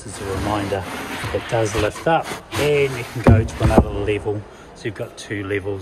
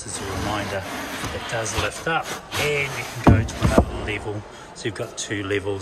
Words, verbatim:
This is a reminder, it does lift up and you can go to another level, so you've got two levels.